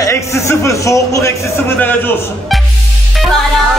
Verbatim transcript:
Eksi sıfır, soğukluk eksi sıfır derece olsun.